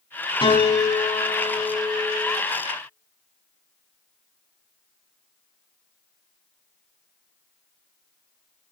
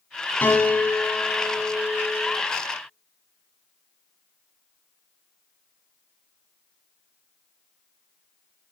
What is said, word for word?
(no speech)